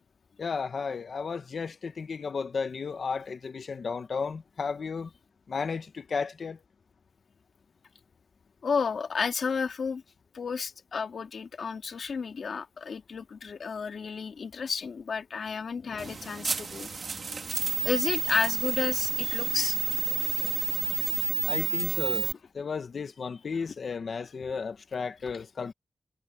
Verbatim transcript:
Yeah, hi. I was just thinking about the new art exhibition downtown. Have you managed to catch it yet? Oh, I saw a few posts about it on social media. It looked re- uh, really interesting, but I haven't had a chance to go. Is it as good as it looks? I think so. There was this one piece, a massive abstract uh, sculpture